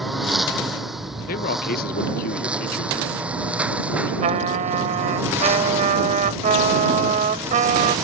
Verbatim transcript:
Maybe raw cases wouldn't kill your feature.